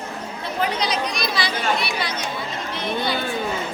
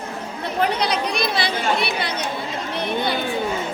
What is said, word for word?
இந்த பொண்ணுக்கெல்லாம் கிரீன் வாங்க கிரீன் வாங்க